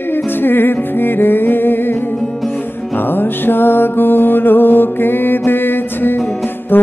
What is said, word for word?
ফিরে আশাগুলো কেঁদেছে।